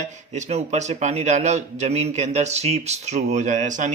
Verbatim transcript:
इसमें ऊपर से पानी डाला, ज़मीन के अंदर सीप्स थ्रू हो जाए, ऐसा नहीं